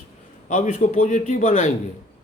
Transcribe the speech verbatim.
अब इसको पॉजिटिव बनाएंगे।